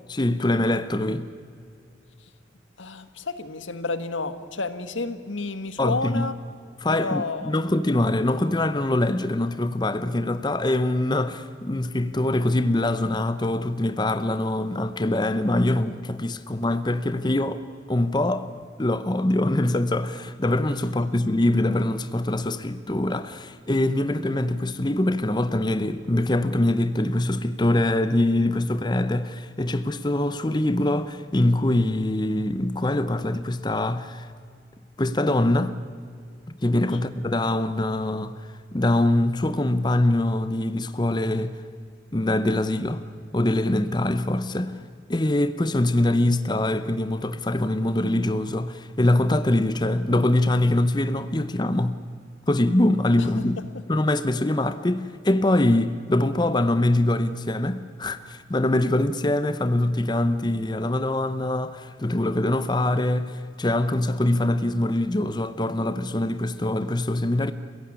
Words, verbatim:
Sì, tu l'hai mai letto lui? Ah, sai che mi sembra di no, cioè mi, sem- mi, mi suona, Ottimo. Fai... Non però... continuare, non continuare a non lo leggere, non ti preoccupare, perché in realtà è un, un scrittore così blasonato, tutti ne parlano anche bene, ma io non capisco mai perché, perché io un po' lo odio, nel senso davvero non sopporto i suoi libri, davvero non sopporto la sua scrittura. E mi è venuto in mente questo libro perché una volta mi hai detto, perché appunto mi hai detto di questo scrittore, di, di questo prete, e c'è questo suo libro in cui Coelho parla di questa, questa donna che viene Mhm. contattata da un, da un suo compagno di, di scuole da- dell'asilo o delle elementari forse. E questo è un seminarista e quindi ha molto a che fare con il mondo religioso. E la contatta e gli dice, dopo dieci anni che non si vedono, io ti amo. Così, boom, all'improvviso. Non ho mai smesso di amarti. E poi, dopo un po', vanno a Medjugorje insieme. Vanno a Medjugorje insieme, fanno tutti i canti alla Madonna, tutto quello che devono fare. C'è anche un sacco di fanatismo religioso attorno alla persona di questo, di questo seminario.